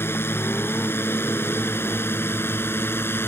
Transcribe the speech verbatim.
(no speech)